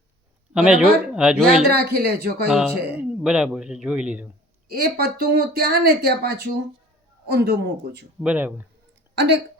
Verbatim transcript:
અમે યાદ રાખી લેજો કયું છે. બરાબર છે, જોઈ લીધું. એ પત્તું હું ત્યાં ને ત્યાં પાછું ઊંધું મૂકું છું. બરાબર. અને